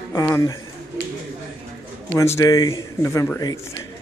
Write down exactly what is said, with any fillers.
on Wednesday, November eighth.